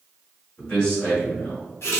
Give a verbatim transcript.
This I do know.